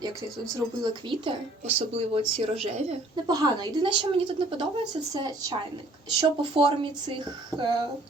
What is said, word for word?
Як я тут зробила квіти, особливо ці рожеві. Непогано. Єдине, що мені тут не подобається, це чайник. Що по формі цих е,